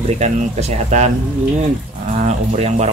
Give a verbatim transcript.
berikan kesehatan, uh, umur yang barokah.